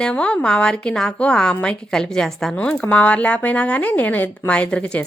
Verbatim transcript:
ఏమో మా వారికి నాకు ఆ అమ్మాయికి కలిపి చేస్తాను. ఇంకా మా వారు లేకపోయినా కానీ నేను మా ఇద్దరికి చేస్తాను.